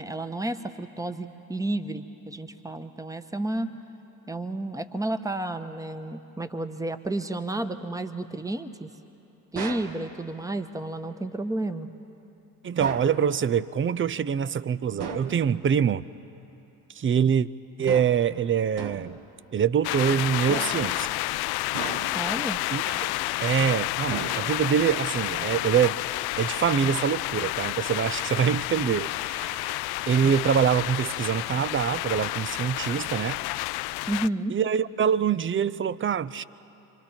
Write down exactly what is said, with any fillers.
ela não é essa frutose livre que a gente fala. Então essa é uma é um é como ela está, né, como é que eu vou dizer, aprisionada com mais nutrientes, fibra e tudo mais, então ela não tem problema. Então, olha para você ver como que eu cheguei nessa conclusão. Eu tenho um primo que ele é ele é ele é doutor em neurociência. Olha. É, a vida dele, assim, é, ele é, é de família essa loucura, tá? Então você vai, acho que você vai entender. Ele trabalhava com pesquisa no Canadá, trabalhava como cientista, né? Uhum. E aí, um belo de um dia, ele falou, cara,